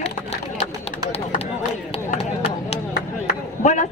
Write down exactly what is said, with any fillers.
Buenas